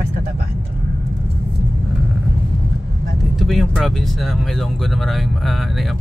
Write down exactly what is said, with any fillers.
Kata Bato. Uh, ito ba yung province ng Ilonggo na maraming uh,